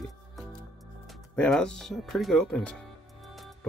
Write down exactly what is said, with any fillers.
But yeah, that was pretty good openings.